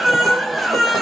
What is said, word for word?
(no speech)